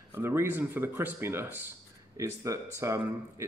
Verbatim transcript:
And the reason for the crispiness is that um, it